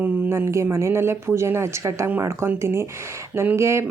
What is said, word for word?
ನನಗೆ ಮನೆಯಲ್ಲೇ ಪೂಜೆನ ಅಚ್ಚುಕಟ್ಟಾಗಿ ಮಾಡ್ಕೊತೀನಿ. ನನಗೆ